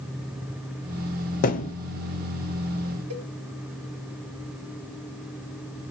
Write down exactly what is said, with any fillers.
(no speech)